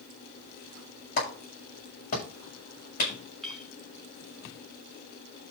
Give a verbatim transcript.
(no speech)